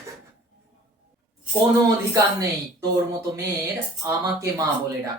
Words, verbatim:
কোনো অধিকার নেই তোর মতো মেয়ের আমাকে মা বলে ডাক।